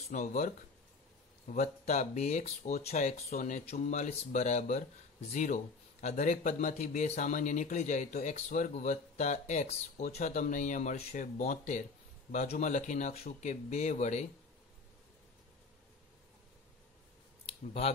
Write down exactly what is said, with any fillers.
નો વર્ગ વત્તા બે એક્સ ઓછા એકસો ને ચુમ્માલીસ બરાબર ઝીરો. આ દરેક પદમાંથી બે સામાન્ય નીકળી જાય તો એક્સ વર્ગ વત્તા એક્સ ઓછા તમને અહીંયા મળશે બોતેર. બાજુમાં લખી નાખશું કે બે વડે ભાગ